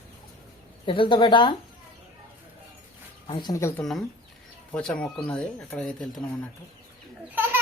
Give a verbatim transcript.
ఎటు వెళ్తా బేటా? ఫంక్షన్కి వెళ్తున్నాం, పోచమ్మ మొక్కున్నది, అక్కడికైతే వెళ్తున్నాం అన్నట్టు.